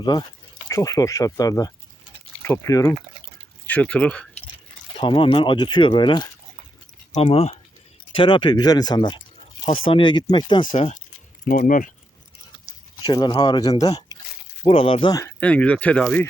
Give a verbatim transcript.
Burada çok zor şartlarda topluyorum. Çıltılık tamamen acıtıyor böyle. Ama terapi güzel insanlar. Hastaneye gitmektense normal şeylerin haricinde buralarda en güzel tedavi